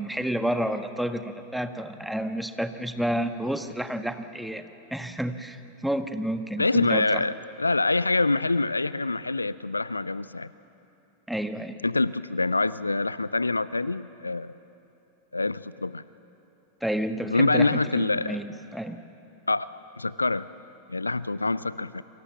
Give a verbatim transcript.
محل بره ولا طاجن ولا بتاع أنا مش بت... مش ببص اللحمة اللحمة إيه يعني. ممكن ممكن ماشي كنت ما أوضح. لا لا اي حاجه من المحل، اي حاجه من المحل هي بتبقى لحمه جاموسه يعني. أيوه أيوه انت اللي بتطلب يعني، لو عايز لحمه تانية نوع تاني آه، آه، انت تطلبها. طيب أنت خصوصا بتحب بقى لحمة اللحمه ال- الميت؟ أيوه اه مسكره يعني، اللحمه بتبقى طعمها مسكر كده.